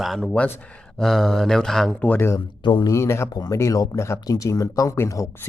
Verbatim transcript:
สารหรือว่าแนวทางตัวเดิมตรงนี้นะครับผมไม่ได้ลบนะครับจริงๆมันต้องเป็นหก